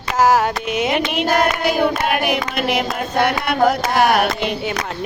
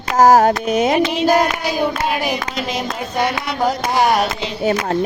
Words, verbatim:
બતાવે, નિંદર ઉડાડે મને મસના બતાવે, એ મને